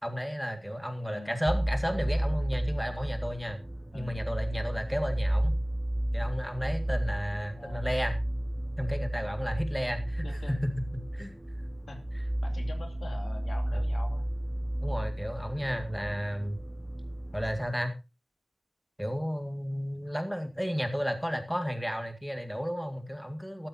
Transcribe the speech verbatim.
Ông đấy là kiểu ông gọi là cả xóm cả xóm đều ghét ông luôn nha, chứ không phải mỗi nhà tôi nha. Nhưng mà nhà tôi lại nhà tôi là kế bên nhà ổng. Cái ông ông đấy tên là tên là Le, trong cái người ta gọi ông là Hitler. Bạn chỉ trong đó nhà ông nếu nhà ông. Đúng rồi, kiểu ổng nha là gọi là sao ta, kiểu lấn đó. Ý nhà tôi là có là có hàng rào này kia đầy đủ đúng không, kiểu ổng cứ